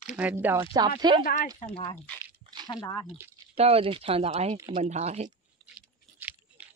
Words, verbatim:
दाव चाप थे ठंडा है ठंडा है तो ठंडा है बंधा है